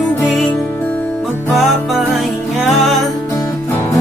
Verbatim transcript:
Magpapahinga